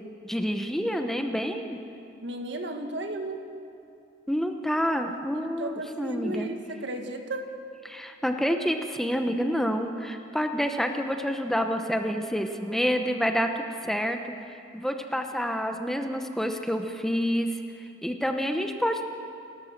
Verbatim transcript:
dirigia, né, bem? Menina, não tô indo. Não tá? Não tô Nossa, conseguindo amiga. ir, você acredita? Acredito sim, amiga. Não. Pode deixar que eu vou te ajudar você a vencer esse medo e vai dar tudo certo. Vou te passar as mesmas coisas que eu fiz. E também a gente pode